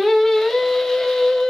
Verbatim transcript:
(no speech)